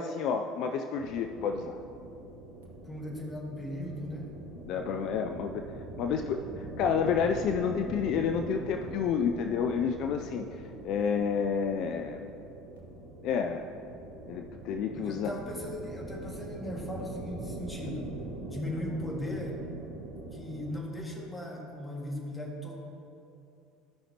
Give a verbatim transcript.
assim, ó, uma vez por dia que pode usar. Por um determinado período, né? É, pra, é uma, uma vez por... Cara, na verdade, assim, ele não tem, ele não tem o tempo de uso, entendeu? Ele, digamos assim, é... É, ele teria que usar... Eu estava pensando, eu estava pensando em nerfar no seguinte sentido, diminuir o poder que não deixa uma, uma invisibilidade total.